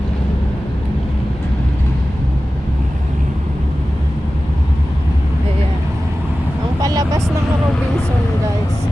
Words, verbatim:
Ayan. Ang palabas ng Robinson, guys.